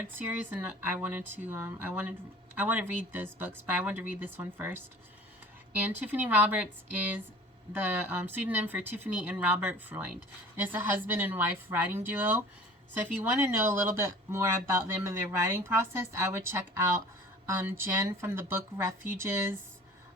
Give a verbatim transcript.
series, and I wanted to um I wanted I want to read those books, but I wanted to read this one first. And Tiffany Roberts is the um, pseudonym for Tiffany and Robert Freund. It's a husband and wife writing duo. So if you want to know a little bit more about them and their writing process, I would check out um, Jen from the book Refuges